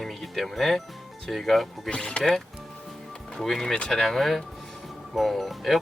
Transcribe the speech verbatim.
이기 때문에 저희가 고객님께 고객님의 차량을 뭐 에어